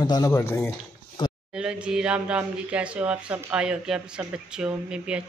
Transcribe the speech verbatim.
बताना पड़ देंगे। हेलो जी, राम राम जी, कैसे हो आप सब? आए हो कि आप सब बच्चे हो? मैं भी